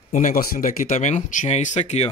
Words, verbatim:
um negocinho daqui, tá vendo? Tinha isso aqui, ó.